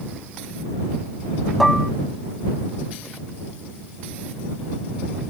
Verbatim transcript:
(no speech)